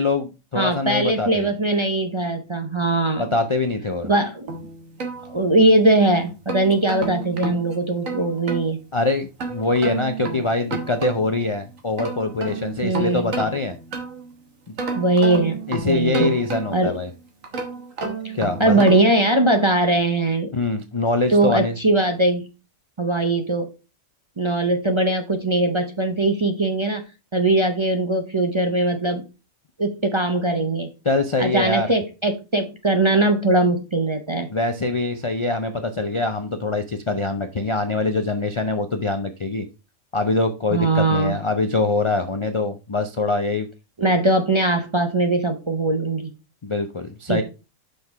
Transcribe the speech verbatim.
लोग थोड़ा हाँ, सा नहीं पहले बताते, सिलेबस में नहीं था ऐसा। हाँ, बताते भी नहीं थे। और ब- ये तो है, पता नहीं क्या बताते थे हम लोग को, तो वो भी नहीं है। अरे वही है ना, क्योंकि भाई दिक्कतें हो रही है ओवर पॉपुलेशन से, इसलिए तो बता रहे हैं। वही है, इसे वही यही है। रीजन होता है और भाई। क्या और बता। बढ़िया यार बता रहे हैं, हम्म नॉलेज तो तो आने। अच्छी बात है। हमारी तो नॉलेज से बढ़िया कुछ नहीं है, बचपन से ही सीखेंगे ना, तभी जाके उनको फ्यूचर में मतलब इस पे काम करेंगे। चल सही है अचानक से यार। एक्सेप्ट करना ना थोड़ा मुश्किल रहता है। वैसे भी सही है, हमें पता चल गया, हम तो थोड़ा इस चीज़ का ध्यान रखेंगे, आने वाली जो जनरेशन है वो तो ध्यान रखेगी। अभी तो कोई दिक्कत नहीं है, हाँ, अभी जो हो रहा है होने दो, बस थोड़ा यही। मैं तो अपने आसपास में भी सबको बोलूंगी बिल्कुल कि सही।